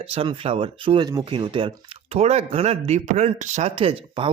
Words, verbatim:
sunflower સૂરજમુખીનું તેલ થોડા ઘણા ડિફરન્ટ સાથે જ ભાવ